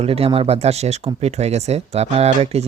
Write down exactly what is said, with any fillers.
Already আমার বাজার শেষ কমপ্লিট হয়ে গেছে। তো আপনারা আরও একটি